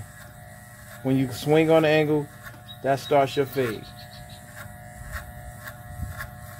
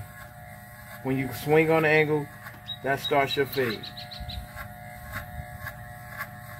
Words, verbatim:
When you swing on the angle, that starts your fade.